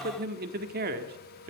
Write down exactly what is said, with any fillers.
put him into the carriage.